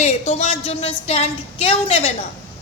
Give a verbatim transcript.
তোমার জন্য স্ট্যান্ড কেউ নেবে না।